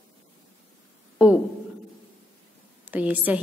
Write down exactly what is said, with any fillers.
ओ, तो ये सही